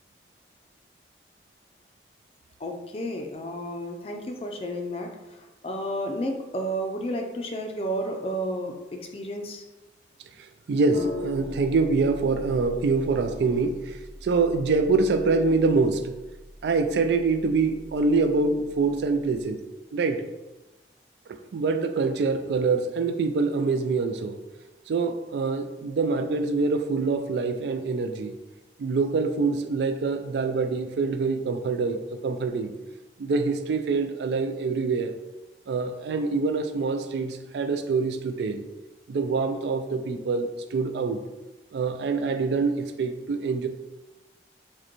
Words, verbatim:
Okay, um, thank you for sharing that. Uh, Nick, uh, would you like to share your uh, experience? Yes, uh, thank you, Pia, for uh, you for asking me. So Jaipur surprised me the most. I excited it to be only about forts and places, right? But the culture, colors, and the people amaze me also. So uh, the markets were full of life and energy. Local foods like uh, dal bati felt very comforting. Uh, comforting. The history felt alive everywhere, uh, and even a small streets had a stories to tell. The warmth of the people stood out, uh, and I didn't expect to enjoy